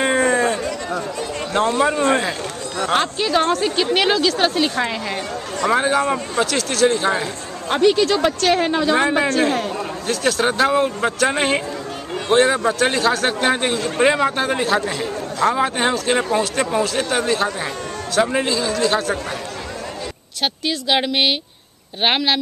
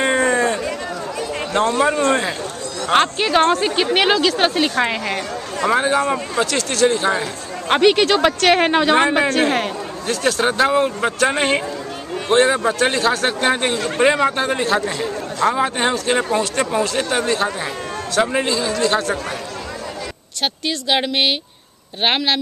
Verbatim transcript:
नवंबर में हुए हैं। आपके गांव से कितने लोग इस तरह से लिखाए हैं? हमारे गांव में पच्चीस तीस लिखाए हैं। अभी के जो बच्चे हैं, नौजवान बच्चे हैं, जिसकी श्रद्धा वो बच्चा नहीं, कोई अगर बच्चा लिखा सकते हैं, तो प्रेम आता है तो लिखाते हैं, भाव आते हैं उसके लिए पहुँचते पहुँचते तब लिखाते हैं, सब नहीं लिखा सकता है। छत्तीसगढ़ में रामनवमी